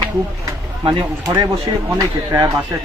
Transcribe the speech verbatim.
খুব মানে ঘরে বসে অনেকে প্রায় বাসায়